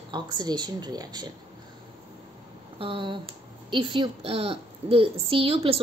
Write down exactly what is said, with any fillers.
oxidation reaction. Uh, if you uh, the Cu plus